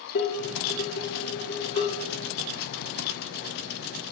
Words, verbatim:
(no speech)